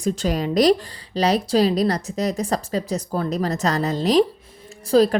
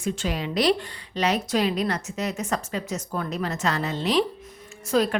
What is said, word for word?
Visit చేయండి, like చేయండి, నచ్చితే అయితే సబ్స్క్రైబ్ చేసుకోండి మన ఛానల్ని. సో ఇక్కడ